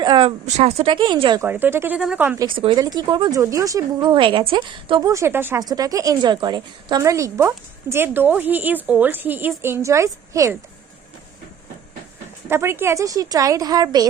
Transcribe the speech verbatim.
স্বাস্থ্যটাকে enjoy করে। তো এটাকে যদি আমরা কমপ্লেক্স করি তাহলে কি করব, যদিও সে বুড়ো হয়ে গেছে তবুও সে তার স্বাস্থ্যটাকে এনজয় করে। তো আমরা লিখবো যে দো he is old he is enjoys health. তারপরে কি আছে, শি ট্রাইড হার বেস্ট